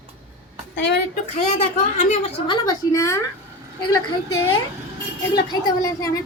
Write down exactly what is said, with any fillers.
তাই এবার একটু খাইয়া দেখো, আমি অবশ্য ভালোবাসি না এগুলো খাইতে, এগুলো খাইতে হলে আমার